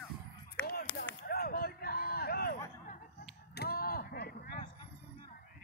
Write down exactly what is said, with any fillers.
Go on, Josh, go! Go! Go!